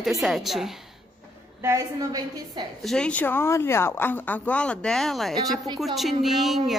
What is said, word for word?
noventa e sete. dez reais e noventa e sete. Gente, olha, a, a gola dela é ela tipo cortininha.